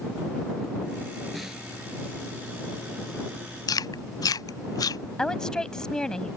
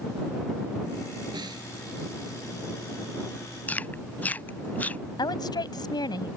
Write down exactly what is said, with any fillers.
I went straight to Smyrna, he